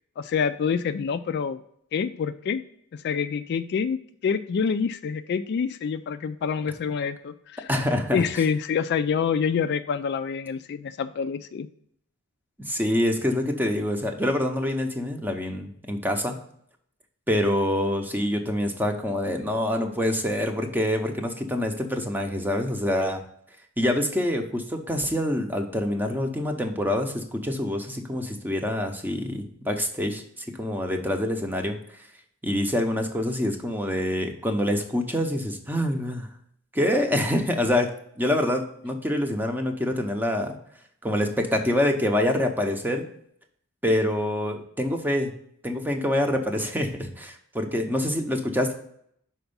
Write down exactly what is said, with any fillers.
O sea, tú dices, no, pero ¿qué? ¿Por qué? O sea, ¿qué, qué, qué, qué, qué yo le hice? ¿Qué, qué hice yo para que para merecerme esto? Y sí, sí, o sea, yo, yo lloré cuando la vi en el cine, esa peli, sí. Sí, es que es lo que te digo. O sea, yo la verdad no la vi en el cine, la vi en, en casa. Pero sí, yo también estaba como de, no, no puede ser, ¿por qué? ¿Por qué nos quitan a este personaje, sabes? O sea, y ya ves que justo casi al, al terminar la última temporada se escucha su voz así como si estuviera así backstage, así como detrás del escenario, y dice algunas cosas y es como de, cuando la escuchas dices, "Ah, ¿qué?" O sea, yo la verdad no quiero ilusionarme, no quiero tener la, como la expectativa de que vaya a reaparecer, pero tengo fe, tengo fe en que vaya a reaparecer, porque no sé si lo escuchaste.